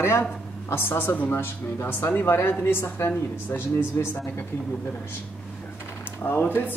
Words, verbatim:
Вариант ассаса домашний, да, остальные варианты не сохранились, даже неизвестно, на какие выбираешь. А вот эти